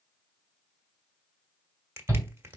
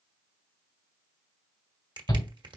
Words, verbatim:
(no speech)